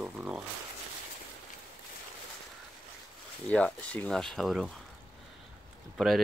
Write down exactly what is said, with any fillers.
много. Я сильно аж говорю.